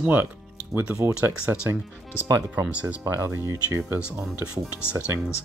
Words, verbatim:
work with the Vortex setting despite the promises by other YouTubers on default settings